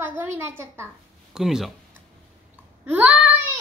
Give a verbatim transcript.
グミになっちゃった。グミじゃん。もう